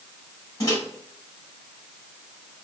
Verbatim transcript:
(no speech)